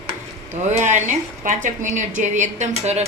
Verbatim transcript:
તો હવે આને પાંચેક મિનિટ જેવી એકદમ સરસ